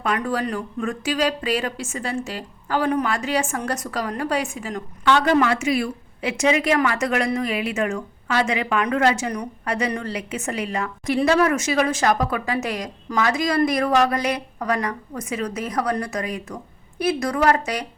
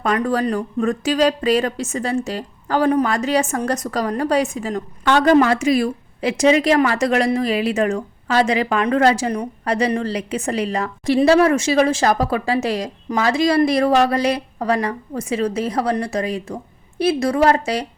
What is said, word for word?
ಪಾಂಡುವನ್ನು ಮೃತ್ಯುವೇ ಪ್ರೇರೇಪಿಸಿದಂತೆ ಅವನು ಮಾದ್ರಿಯ ಸಂಘ ಸುಖವನ್ನು ಬಯಸಿದನು. ಆಗ ಮಾದ್ರಿಯು ಎಚ್ಚರಿಕೆಯ ಮಾತುಗಳನ್ನು ಹೇಳಿದಳು. ಆದರೆ ಪಾಂಡುರಾಜನು ಅದನ್ನು ಲೆಕ್ಕಿಸಲಿಲ್ಲ. ಕಿಂದಮ ಋಷಿಗಳು ಶಾಪ ಕೊಟ್ಟಂತೆಯೇ ಮಾದ್ರಿಯೊಂದಿರುವಾಗಲೇ ಅವನ ಉಸಿರು ದೇಹವನ್ನು ತೊರೆಯಿತು. ಈ ದುರ್ವಾರ್ತೆ